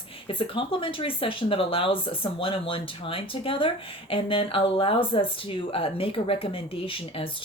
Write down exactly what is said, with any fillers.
It's a complimentary session that allows some one-on-one time together and then allows us to uh, make a recommendation as